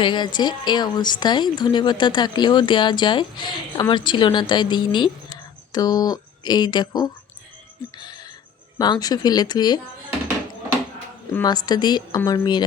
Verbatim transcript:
হয়ে গেছে। এই অবস্থায় ধনেপাতা থাকলেও দেওয়া যায়, আমার ছিল না তাই দিইনি। তো এই দেখো মাংস ফেলে ধুয়ে মাছটা দিয়ে আমার মেয়েরা